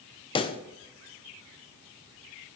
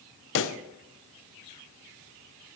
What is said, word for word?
(no speech)